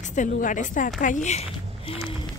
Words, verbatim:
Este lugar, esta calle